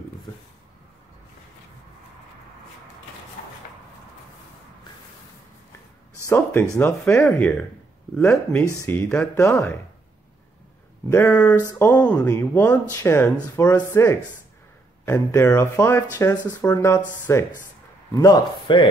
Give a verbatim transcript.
Something's not fair here. Let me see that die. There's only one chance for a six, and there are five chances for not six. Not fair.